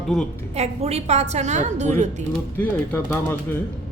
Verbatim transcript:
দুরত্তি, এক ভরি পাঁচ আনা দুই রতি দুরত্তি। এটার দাম আসবে